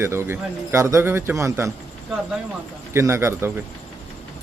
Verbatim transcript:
ਦੇ ਦੋਗੇ? ਕਰ ਦੋਗੇ ਵਿੱਚ ਮਾਨਤਾਨ? ਕਰ ਦਾਂਗੇ ਮਾਨਤਾਨ। ਕਿੰਨਾ ਕਰ ਦੋਗੇ?